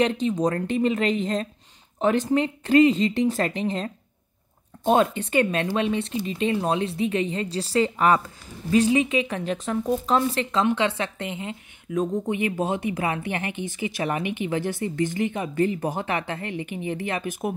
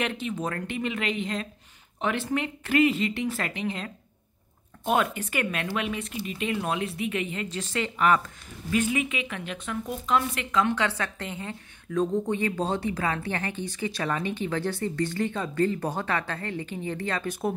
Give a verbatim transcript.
Year की warranty मिल रही है और इसमें थ्री हीटिंग सेटिंग है और इसके मैनुअल में इसकी डिटेल नॉलेज दी गई है जिससे आप बिजली के कंजक्शन को कम से कम कर सकते हैं। लोगों को ये बहुत ही भ्रांतियां हैं कि इसके चलाने की वजह से बिजली का बिल बहुत आता है, लेकिन यदि आप इसको